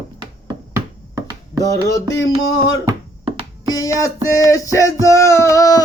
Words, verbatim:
দরদি মোর কে আছে সে